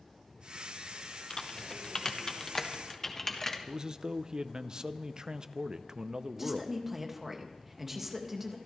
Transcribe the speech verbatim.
It was as though he had been suddenly transported to another world. Just let me play it for you. And she slipped into the...